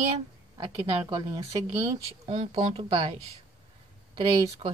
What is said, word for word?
aqui na argolinha seguinte, um ponto baixo, três